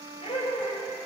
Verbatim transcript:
(no speech)